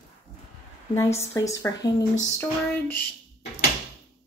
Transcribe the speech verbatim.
Nice place for hanging storage.